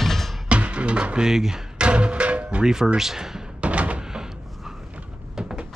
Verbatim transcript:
Those big reefers.